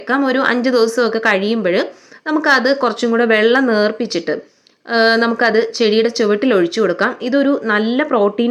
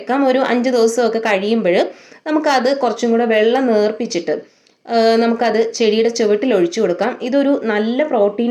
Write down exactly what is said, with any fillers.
വെക്കാം. ഒരു അഞ്ച് ദിവസമൊക്കെ കഴിയുമ്പോൾ നമുക്കത് കുറച്ചും കൂടെ വെള്ളം നേർപ്പിച്ചിട്ട് നമുക്കത് ചെടിയുടെ ചുവട്ടിൽ ഒഴിച്ചു കൊടുക്കാം. ഇതൊരു നല്ല പ്രോട്ടീൻ